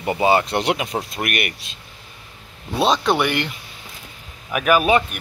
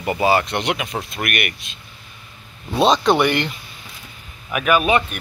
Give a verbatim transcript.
blah blah, because I was looking for three eighths. Luckily, I got lucky.